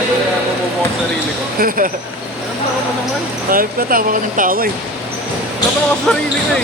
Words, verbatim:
Kaya mabubuo ang sarili ko. Ano ba naman? Ay, patawa ka ng tawa eh. Natawa ka sa sarili ko eh.